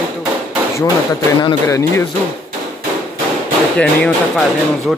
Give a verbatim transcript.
Jona tá treinando granizo. O pequenininho tá fazendo uns outros